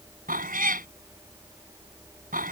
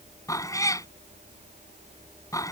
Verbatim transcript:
(no speech)